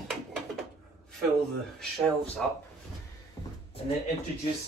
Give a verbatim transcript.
fill the shelves up and then introduce